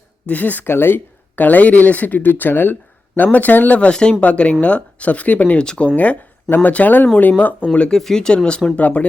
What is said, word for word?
This is Kalai Kalai real estate YouTube channel. நம்ம சேனலில் first time பார்க்குறீங்கன்னா subscribe பண்ணி வச்சுக்கோங்க. நம்ம சேனல் மூலிமா உங்களுக்கு ஃப்யூச்சர் இன்வெஸ்ட்மெண்ட் ப்ராப்பர்ட்டி